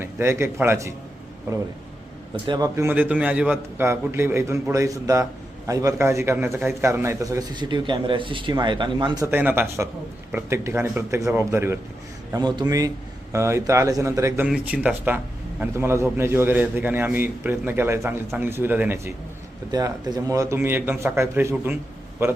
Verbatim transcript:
त्या एक एक फळाची, बरोबर आहे. तर त्या बाबतीमध्ये तुम्ही अजिबात का कुठली इथून पुढेही सुद्धा अजिबात काळजी करण्याचं काहीच कारण नाही. तर सगळं C C T V camera system आहेत आणि माणसं तैनात असतात प्रत्येक ठिकाणी प्रत्येक जबाबदारीवरती. त्यामुळे तुम्ही इथं आल्याच्या नंतर एकदम निश्चिंत असता आणि तुम्हाला झोपण्याची वगैरे या ठिकाणी आम्ही प्रयत्न केला आहे चांगली चांगली सुविधा देण्याची. तर त्या त्याच्यामुळं तुम्ही एकदम सकाळी फ्रेश उठून